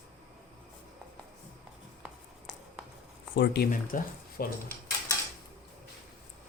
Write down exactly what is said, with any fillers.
Forty M एमचा formula.